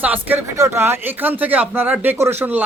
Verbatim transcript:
আজকের ভিডিওটা এখান থেকে আপনারা ডেকোরেশন